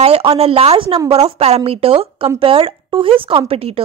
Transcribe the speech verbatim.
on a large number of parameters compared to his competitor.